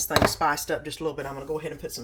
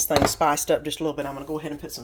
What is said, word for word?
thing spiced up just a little bit. I'm going to go ahead and put some